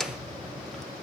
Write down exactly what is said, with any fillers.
(no speech)